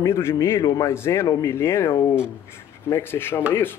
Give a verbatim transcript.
amido de milho, ou maisena, ou milênia, ou como é que você chama isso?